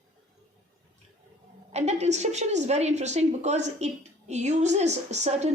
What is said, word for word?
And that inscription is very interesting because it uses certain